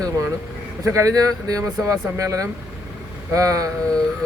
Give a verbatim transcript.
മാണ്. പക്ഷെ കഴിഞ്ഞ നിയമസഭാ സമ്മേളനം